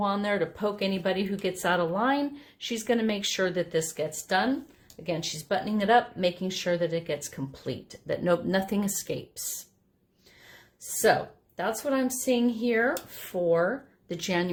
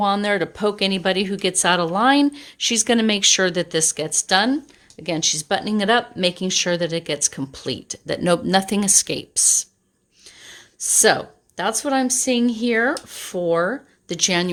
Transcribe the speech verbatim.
on there to poke anybody who gets out of line. She's going to make sure that this gets done. Again, she's buttoning it up, making sure that it gets complete, that no, nothing escapes. So that's what I'm seeing here for the January